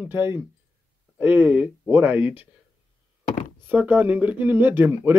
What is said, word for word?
time. Eh, all right. Saka ningirikini madam.